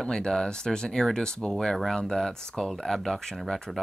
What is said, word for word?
certainly does. There's an irreducible way around that. It's called abduction and retroduction.